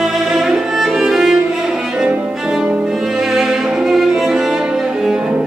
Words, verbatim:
(no speech)